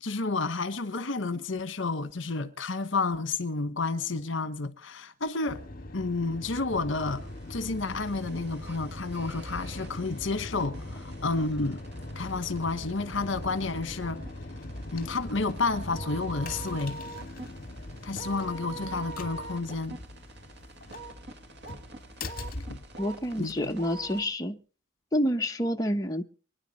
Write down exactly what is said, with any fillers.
就是我还是不太能接受，就是开放性关系这样子。但是，嗯，其实我的最近在暧昧的那个朋友，他跟我说他是可以接受，嗯，开放性关系，因为他的观点是，嗯，他没有办法左右我的思维，他希望能给我最大的个人空间。我感觉呢，就是那么说的人，